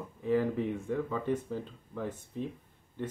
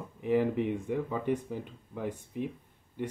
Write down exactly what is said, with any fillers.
A and B is there. What is meant by speed? This